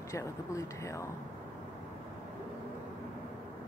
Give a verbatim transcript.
Jet with the blue tail.